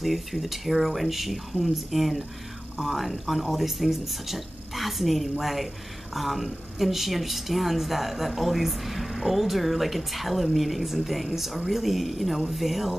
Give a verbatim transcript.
through the tarot, and she hones in on on all these things in such a fascinating way, um, and she understands that that all these older like Atella meanings and things are really, you know, veiled